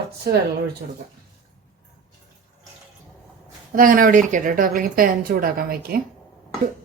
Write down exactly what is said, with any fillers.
കുറച്ച് വെള്ളം ഒഴിച്ചു കൊടുക്കാം. അതങ്ങനെ അവിടെ ഇരിക്കട്ടെ കേട്ടോ. അപ്പോഴേക്കും പാൻ ചൂടാക്കാൻ വയ്ക്കുക.